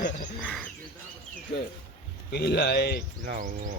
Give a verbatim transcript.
Pila eh. Lao.